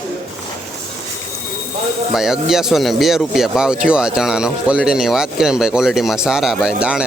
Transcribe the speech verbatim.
ભાઈ અગિયારસો ને બે રૂપિયા ભાવ થયો આ ચણાનો. ક્વોલિટીની વાત કરીએ ભાઈ, ક્વોલિટીમાં સારા ભાઈ. દાણે